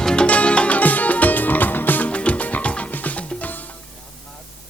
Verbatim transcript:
(no speech)